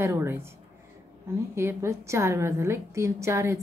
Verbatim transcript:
बाहेर ओढायची आणि हे परत चार वेळा झालं. तीन चार